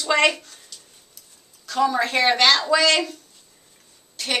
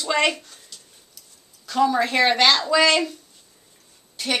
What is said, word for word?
way, comb her hair that way, pick